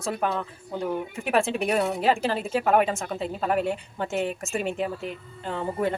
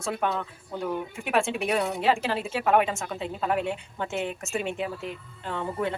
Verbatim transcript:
ಸ್ವಲ್ಪ ಒಂದು fifty percent ಬೇಯೋಂಗೆ ಅದಕ್ಕೆ ನಾನು ಇದಕ್ಕೆ ಪಲಾವ್ ಐಟಮ್ಸ್ ಹಾಕೊತಾ ಇದ್ದೀನಿ. ಪಲಾವ್ ಎಲೆ ಮತ್ತು ಕಸ್ತೂರಿ ಮೆಂತ್ಯ ಮತ್ತು ಮುಗ್ಗು ಎಲ್ಲ